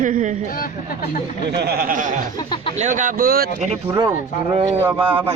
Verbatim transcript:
Leo gabut. Ini burung, burung apa apa.